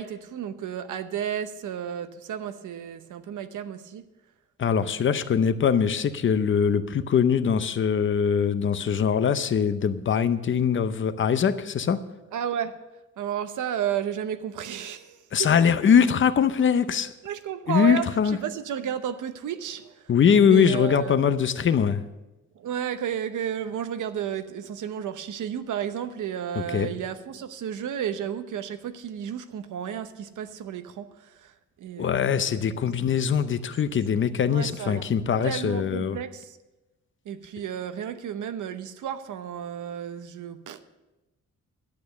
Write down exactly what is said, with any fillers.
et tout, donc euh, Hades, euh, tout ça, moi, c'est c'est un peu ma came aussi. Alors celui-là, je connais pas, mais je sais que le, le plus connu dans ce, dans ce genre-là, c'est The Binding of Isaac, c'est ça? Ah ouais, alors ça, euh, j'ai jamais compris. Ça a l'air ultra complexe. Moi, je comprends rien. Ultra. Je sais pas si tu regardes un peu Twitch, Oui, oui, oui, mais je regarde pas euh, mal de streams, ouais. ouais, quand, que- bon, je regarde euh, essentiellement genre Shishayu par exemple, et Ok. euh, il est à fond sur ce jeu, et j'avoue qu'à chaque fois qu'il y joue, je comprends rien à ce qui se passe sur l'écran. Et Ouais, euh, c'est des combinaisons, des trucs et des ouais, mécanismes, ça a enfin, l'air qui me paraissent. tellement euh, complexe. Et puis euh, rien que même euh, l'histoire, enfin, euh, je,